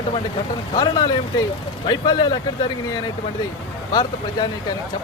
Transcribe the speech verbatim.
ఘటన కారణాలు ఏమిటి, వైఫల్యాలు ఎక్కడ జరిగినాయి అనేటువంటిది భారత ప్రజానీకానికి